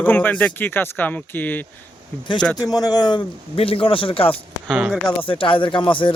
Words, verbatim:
কোম্পানিতে কি কাজ কাম কি মনে করেন বিল্ডিং কনস্ট্রাকশনের কাজ, রঙের কাজ আছে, টায়ারের কাম আছে।